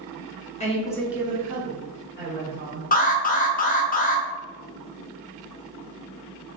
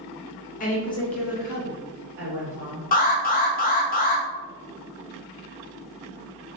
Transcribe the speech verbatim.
Any particular color? I went on.